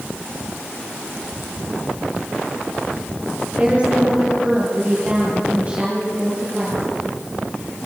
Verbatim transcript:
There is no other girl to be found in the shadow of the clouds.